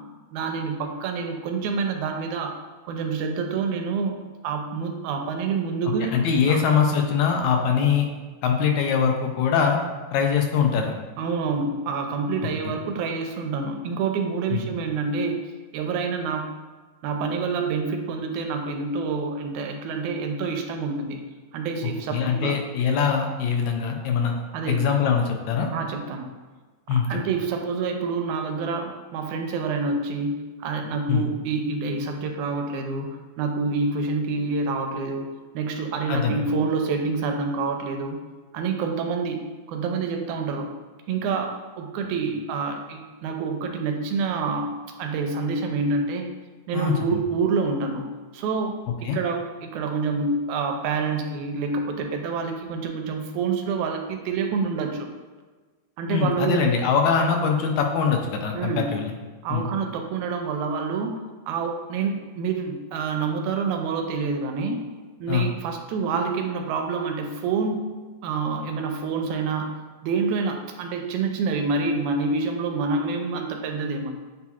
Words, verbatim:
దానిని పక్కా నేను కొంచెమైనా దాని మీద కొంచెం శ్రద్ధతో నేను ఆ ము ఆ పనిని ముందుకు ఓకే. అంటే ఏ ఆహ్, సమస్యొచ్చినా ఆ పని కంప్లీట్ అయ్యే వరకు కూడా ట్రై చేస్తూ ఉంటారు. అవునవును. ఆ కంప్లీట్ అయ్యే ఓకే. వరకు ట్రై చేస్తుంటాను. ఇంకోటి మూడో హ్మ్. విషయం ఏంటంటే, ఎవరైనా నా నా పని వల్ల బెనిఫిట్ పొందితే నాకు ఎంతో ఎంత ఎట్లంటే ఎంతో ఇష్టంగుంటుంది. అంటే సి ఓకే. సప్ అంటే ఎలా? ఏ విధంగా? ఏమన్నా అదే ఎగ్జాంపుల్ ఏమన్నా చెప్తారా? ఆ! చెప్తాను. హ్మ్. అంటే చెప్పండి. సపోజ్‌గా ఇప్పుడు నా దగ్గర మా ఫ్రెండ్స్ ఎవరైనా వచ్చి ఆహ్, నాకు హ్మ్. ఈ ఇట్ ఈ సబ్జెక్ట్ రావట్లేదు. నాకు ఈ క్వెషన్‌కి రావట్లేదు. నెక్స్ట్ అరే! నాకు ఈ అదేనండి. ఫోన్‌లో సెట్టింగ్స్ అర్థం కావట్లేదు. అని కొంతమంది, కొంతమంది చెప్తా ఉంటారు. ఇంకా ఒక్కటి ఆహ్, ఇ నాకు ఒక్కటి నచ్చిన అంటే సందేశం ఏంటంటే, ఆ! నేను ఊ చెప్పండి. ఊర్లో ఉంటాను. So, okay. ఇక్కడ, ఇక్కడ కొంచెం ఆహ్, పేరెంట్స్‌కి లేకపోతే పెద్దవాళ్ళకి కొంచెం, కొంచెం ఫోన్స్‌లో వాళ్ళకి తెలియకుండా ఉండొచ్చు. అంటే హ్మ్. వాళ్ళు అదేలెండి. అవగాహన కొంచెం తక్కువుండొచ్చు కదా! హ్మ్. కంపారిటివ్‌లీ. హ్మ్. అవగాహన తక్కువుండడం వల్ల వాళ్ళు ఆవ్ నేను మీరు ఆహ్, నమ్ముతారో నమ్మరో తెలియదు గానీ, ఆ! నే ఫస్ట్ వాళ్ళకేమైనా ప్రాబ్లమ్ అంటే ఫోన్ ఆహ్, ఏమైనా ఫోన్స్ అయినా, దేంట్లో అయినా అంటే చిన్న చిన్నవి మరీ మనీ విషయంలో మనమేం అంత పెద్దదేమో